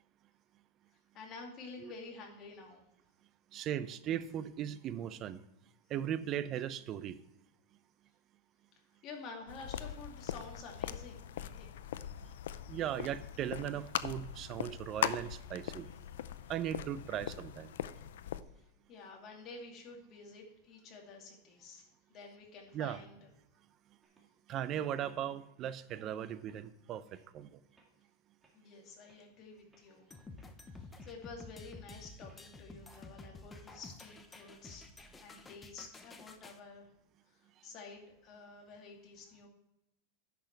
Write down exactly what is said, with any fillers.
And I'm feeling very hungry now. Same, street food is emotion. Every plate has a story. Your Maharashtra food sounds amazing, I think. Yeah, yeah, Telangana food sounds royal and spicy. I need to try sometime. Yeah, one day we should visit each other cities. Then we can Yeah, find. Thane Vada Pav plus Hyderabadi Biryani, perfect combo. Yes, I agree with you. So it was very nice talking to you, Dhaval, about these street foods and taste about our side uh, varieties, new